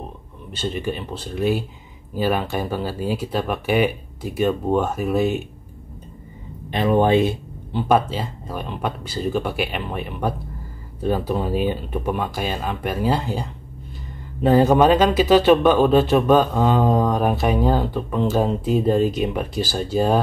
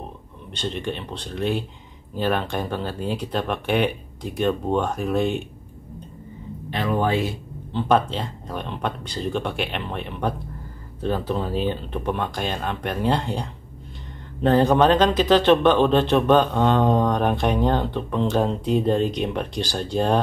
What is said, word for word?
bisa juga impulse relay. Ini rangkaian penggantinya kita pakai tiga buah relay L Y empat ya, L Y empat, bisa juga pakai M Y empat, tergantung nanti untuk pemakaian ampernya ya. Nah, yang kemarin kan kita coba udah coba uh, rangkaiannya untuk pengganti dari G empat Q saja.